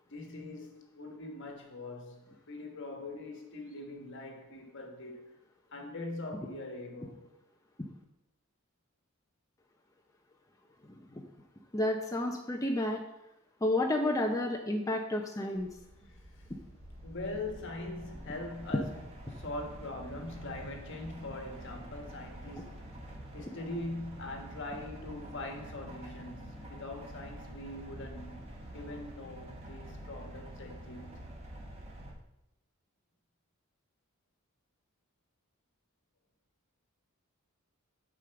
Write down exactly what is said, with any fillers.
This is would be much worse. P D probably is still living like people did hundreds of years ago. That sounds pretty bad. Uh, What about other impact of science? Well, science help us solve problems. Climate change, for example, scientists study and try to find solutions. Without science, we wouldn't even know these problems exist.